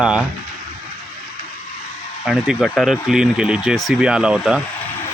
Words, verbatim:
आणि ती गटारं क्लीन केली. जे सी बी आला होता